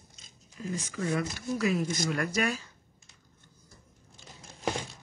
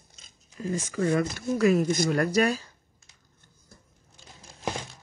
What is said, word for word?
इसको रख दूँ कहीं किसी को लग जाए।